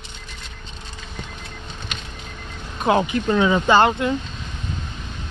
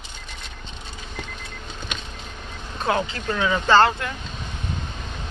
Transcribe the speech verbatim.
Called Keeping It a Thousand.